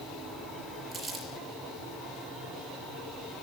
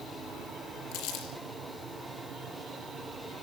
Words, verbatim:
(no speech)